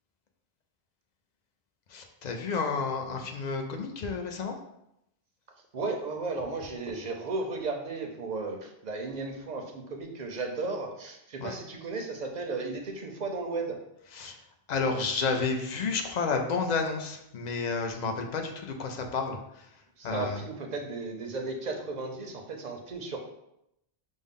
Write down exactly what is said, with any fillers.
T'as vu un, un film comique euh, récemment? Ouais, ouais, ouais. Alors moi, j'ai j'ai re-regardé pour euh, la énième fois un film comique que j'adore. Je sais pas Ouais. si tu connais, ça s'appelle euh, Il était une fois dans l'Oued. Alors j'avais vu, je crois, la bande-annonce, mais euh, je me rappelle pas du tout de quoi ça parle. C'est un Euh, film peut-être des, des années quatre-vingt-dix. En fait, c'est un film sur